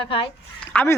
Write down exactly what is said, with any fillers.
খাই আমি